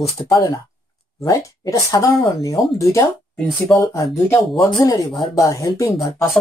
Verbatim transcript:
বুঝতে পারে না, রাইট? এটা সাধারণ নিয়ম। দুইটা প্রিন্সিপাল দুইটা অক্সিলারি ভার্ব বা হেল্পিং ভার্ব